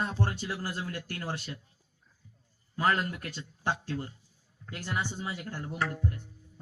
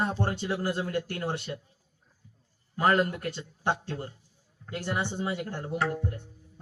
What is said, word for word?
पोरांची लग्न जमले तीन वर्षात माळण बुक्याच्या ताकदीवर. एक जण असंच माझ्याकडे आलं बोंबलत फिरायचं.